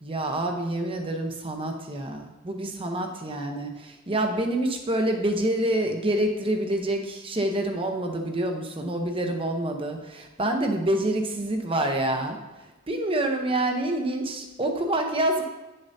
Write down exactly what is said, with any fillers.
Ya abi yemin ederim sanat ya. Bu bir sanat yani. Ya benim hiç böyle beceri gerektirebilecek şeylerim olmadı biliyor musun? Hobilerim olmadı. Bende bir beceriksizlik var ya. Bilmiyorum yani ilginç. Okumak, yaz.